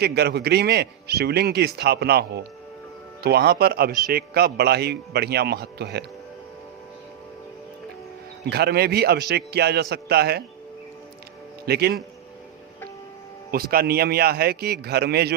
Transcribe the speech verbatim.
के गर्भगृह में शिवलिंग की स्थापना हो तो वहाँ पर अभिषेक का बड़ा ही बढ़िया महत्व है। घर में भी अभिषेक किया जा सकता है, लेकिन उसका नियम यह है कि घर में जो